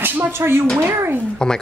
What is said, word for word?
How much are you wearing? Oh my